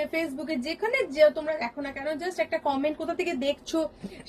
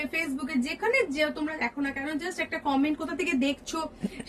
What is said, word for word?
ফেসবুকে যেখানে যে তোমরা দেখো না কেন, জাস্ট একটা কমেন্ট কোথা থেকে দেখছো